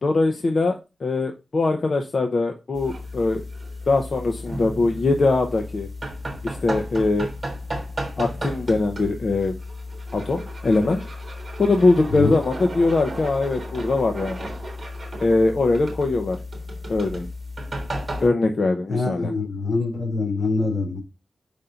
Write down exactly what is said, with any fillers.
Dolayısıyla e, bu arkadaşlar da bu e, daha sonrasında bu yedi A'daki işte e, aktin denen bir e, atom, element. Bunu buldukları zaman da diyorlar ki ha evet burada var yani. E, oraya da koyuyorlar. Örneğin. Örnek verdim misalen. Anladım, anladım.